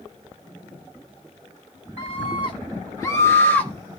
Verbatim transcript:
(no speech)